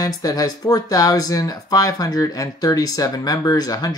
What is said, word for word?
that has four thousand five hundred thirty-seven members, one hundred